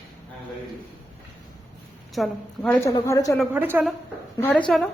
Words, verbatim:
চলো ঘরে চলো ঘরে চলো ঘরে চলো ঘরে চলো